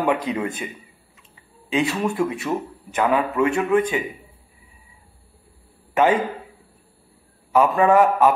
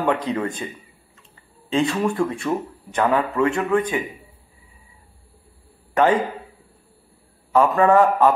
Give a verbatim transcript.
Number কি রয়েছে, এই সমস্ত কিছু জানার প্রয়োজন রয়েছে। তাই আপনারা